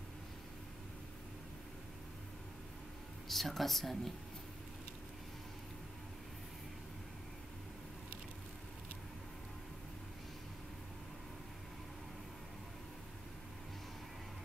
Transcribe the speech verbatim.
逆さに